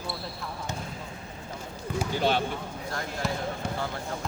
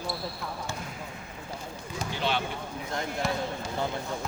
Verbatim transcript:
我在茶房，你知道唔知？唔使唔使，三分鐘。